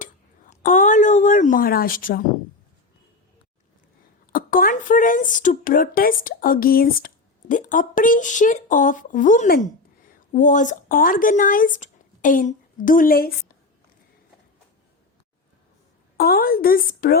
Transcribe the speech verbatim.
all over Maharashtra. A conference to protest against the oppression of women was organized in Dhule. All this pro-